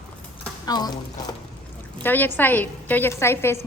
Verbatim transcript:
เอาเจ้าอยากใส่เจ้าอยากใส่เฟซ